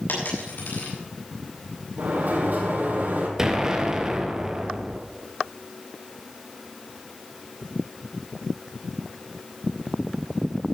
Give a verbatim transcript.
(no speech)